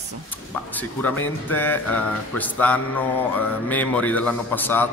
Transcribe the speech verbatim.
Ma sicuramente eh, quest'anno, eh, memori dell'anno passato,